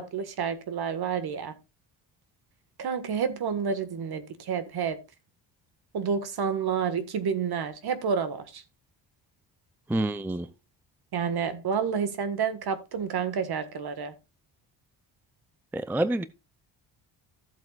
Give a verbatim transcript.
Tatlı şarkılar var ya. Kanka hep onları dinledik. Hep hep. O doksanlar, iki binler. Hep oralar. Hmm. Yani vallahi senden kaptım kanka şarkıları. E, abi